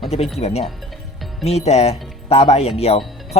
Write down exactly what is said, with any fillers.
มันจะเป็นกลิ่นแบบเนี้ยมีแต่ตาใบอย่างเดียว